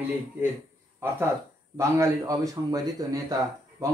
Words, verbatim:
লীগ এর অর্থাৎ বাঙালির অবিসংবাদিত নেতা